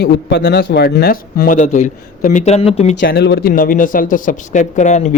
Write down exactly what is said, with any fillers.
उत्पादनास वाढण्यास मदत होईल. तर मित्रांनो, तुम्ही चॅनलवरती नवीन असाल तर सबस्क्राईब करा आणि